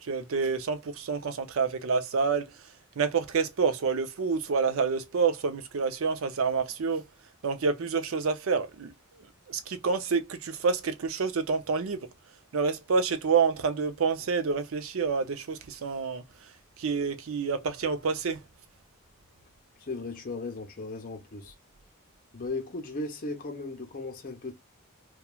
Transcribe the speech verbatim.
Tu étais cent pour cent concentré avec la salle, n'importe quel sport, soit le foot, soit la salle de sport, soit musculation, soit les arts martiaux. Donc il y a plusieurs choses à faire. Ce qui compte, c'est que tu fasses quelque chose de ton temps libre. Ne reste pas chez toi en train de penser, de réfléchir à des choses qui sont, qui, qui appartiennent au passé. C'est vrai, tu as raison, tu as raison en plus. Bah écoute, je vais essayer quand même de commencer un peu